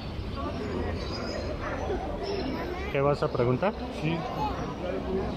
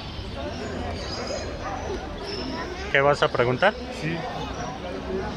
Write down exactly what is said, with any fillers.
¿Qué vas a preguntar? Sí.